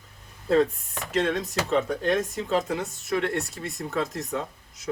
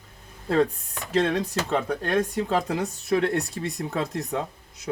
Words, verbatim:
Evet, gelelim sim karta. Eğer sim kartınız şöyle eski bir sim kartıysa